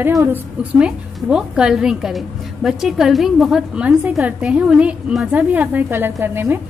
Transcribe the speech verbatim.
और उस, उसमें वो कलरिंग करें। बच्चे कलरिंग बहुत मन से करते हैं, उन्हें मजा भी आता है कलर करने में।